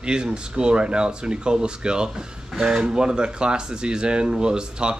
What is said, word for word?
He's in school right now at SUNY Cobleskill, and one of the classes he's in was talking